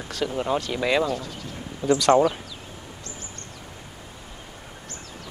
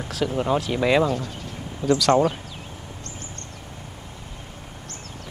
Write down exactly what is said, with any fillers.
Sừng của nó chỉ bé bằng một chấm sáu thôi.